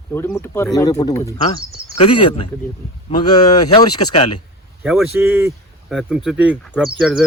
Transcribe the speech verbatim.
एवढी मोठी पर एवढे नाही मोठे येत मोठे. कधी. हा कधीच येत नाही. कधी येत नाही. मग अं, ह्या वर्षी कसं काय आले? ह्या वर्षी अं, तुमचं ते क्रॉप चार्जर